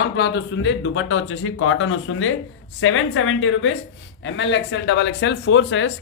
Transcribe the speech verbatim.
Cloth వస్తుంది, దుపట్టా వచ్చేసి cotton వస్తుంది. Seven seventy rupees M L XL double XL four size